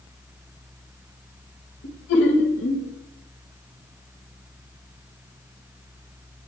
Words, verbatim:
(no speech)